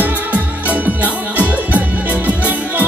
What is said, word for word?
(no speech)